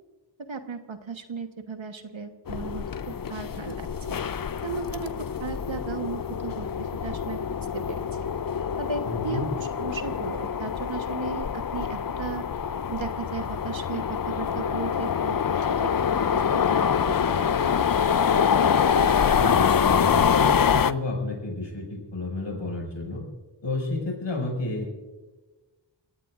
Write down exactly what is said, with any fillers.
তবে আপনার কথা শুনে যেভাবে আসলে মনের মধ্যে খুব ভার, ভার লাগছে। কেমন যেন একটা খারাপ লাগা অনুভূত হচ্ছে সেটা আসলে আমি বুঝতে পেরেছি। তবে কি এমন সমস্যা হলো তার জন্য আসলে আপনি এতটা দেখা যায় হতাশ হয়ে কথাবার্তা বলতে সেটা একটু আমাকে যদি বলতেন। ধন্যবাদ আপনাকে বিষয়টি খোলামেলা বলার জন্য। তো সেক্ষেত্রে আমাকে